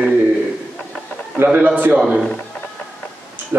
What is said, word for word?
la relazione